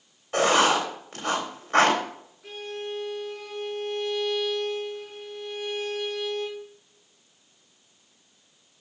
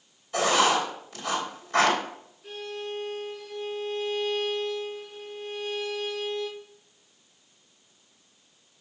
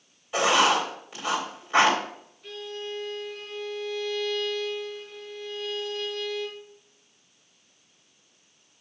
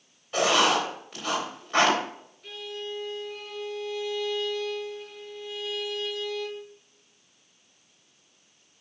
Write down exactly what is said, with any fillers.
(no speech)